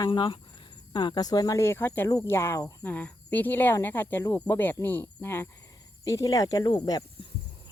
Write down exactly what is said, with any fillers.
เนาะอ่ากระสวยมาเลเขาจะลูกยาวนะคะปีที่แล้วนะคะจะลูกบ่แบบนี้นะคะปีที่แล้วจะลูกแบบ